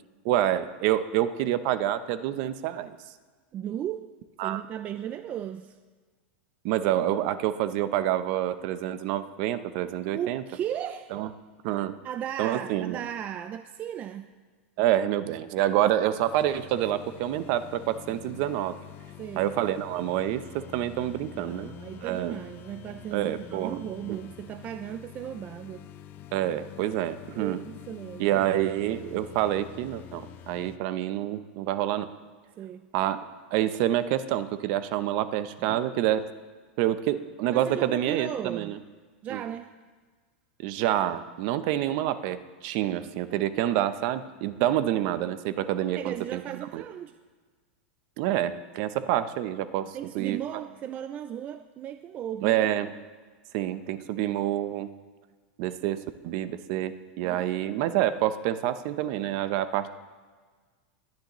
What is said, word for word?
Ué, eu, eu queria pagar até duzentos reais. Du? Você tá bem generoso. Mas a, a que eu fazia eu pagava trezentos e noventa, O trezentos e oitenta. quê? Então, hum, A da, então a assim, da, da piscina? é, meu bem. E agora eu só parei de fazer lá porque aumentaram para quatrocentos e dezenove. Aí eu Sei. falei, não, amor, aí vocês também estão brincando, né? Não, aí tá demais, né? É, é, quatrocentos e cinquenta é um pô. roubo. Você tá pagando pra ser roubado. É, pois é. Hum. Isso E mesmo. aí eu falei que não, não. Aí pra mim não, não vai rolar, não. Sei. Ah, aí isso é a minha questão, que eu queria achar uma lá perto de casa que desse pra eu. Porque o Mas negócio você da já academia é esse também, né? procurou? Já, né? Já, não tem nenhuma lá pertinho, assim, eu teria que andar, sabe? E dá uma desanimada, né? Você ir pra academia É que a quando você gente já tem que faz no andar muito. country. É, tem essa parte aí, já Tem que posso subir ir. morro, porque você mora nas ruas meio que morro, né? É, sim, tem que subir morro, descer, subir, descer, e aí. Mas é, posso pensar assim também, né? Já a parte